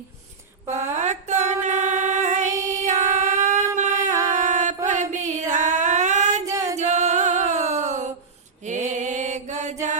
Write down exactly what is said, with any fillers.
ભક્તોના હૈયામાં આપ બિરાજજો હે ગજા